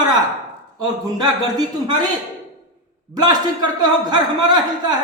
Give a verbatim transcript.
और गुंडागर्दी तुम्हारी, ब्लास्टिंग करते हो, घर हमारा हिलता है।